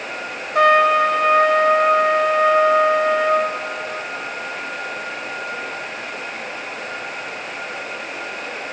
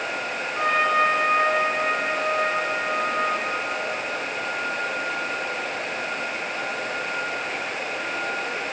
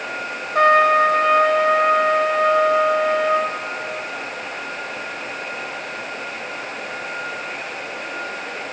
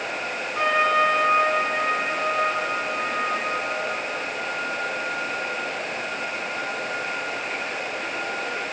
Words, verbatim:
(no speech)